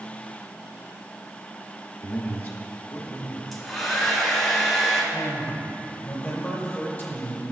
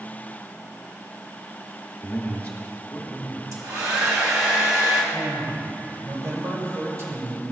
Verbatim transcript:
And November fourteenth,